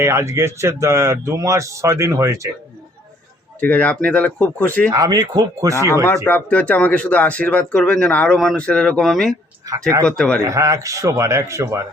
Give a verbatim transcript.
আজকে হচ্ছে দু মাস ছয় দিন হয়েছে। ঠিক আছে, আপনি তাহলে খুব খুশি? আমি খুব খুশি। আমার প্রাপ্তি হচ্ছে আমাকে শুধু আশীর্বাদ করবেন যেন আরো মানুষের এরকম আমি ঠিক করতে পারি। হ্যাঁ, একশো বার একশো বার।